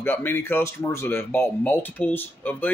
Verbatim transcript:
I've got many customers that have bought multiples of these.